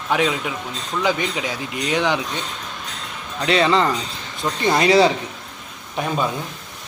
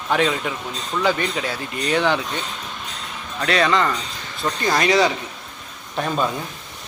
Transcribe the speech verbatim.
ஆறேகால் litre இருக்கும். நீ ஃபுல்லாக வெயில் கிடையாது, இதே தான் இருக்குது அப்படியே. ஆனால் சொட்டி ஆயினே தான் இருக்குது. டைம் பாருங்கள்.